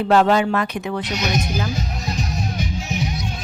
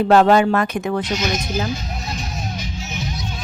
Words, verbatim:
বাবা আর মা খেতে বসে পড়েছিলাম।